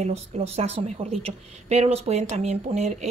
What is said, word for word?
los, los aso, mejor dicho, pero los pueden también poner